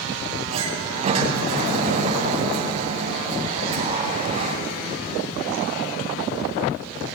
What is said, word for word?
(no speech)